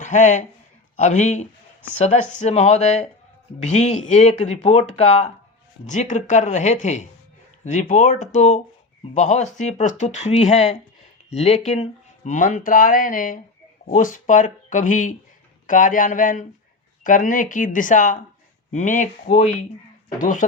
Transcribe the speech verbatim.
हैं अभी सदस्य महोदय भी एक रिपोर्ट का जिक्र कर रहे थे। रिपोर्ट तो बहुत सी प्रस्तुत हुई हैं, लेकिन मंत्रालय ने उस पर कभी कार्यान्वयन करने की दिशा में कोई दूसरा